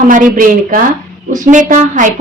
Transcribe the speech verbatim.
हमारे ब्रेन का, उसमें था हाइपो